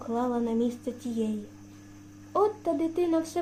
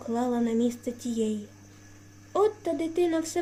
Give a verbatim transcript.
клала на місце тієї. От та дитина все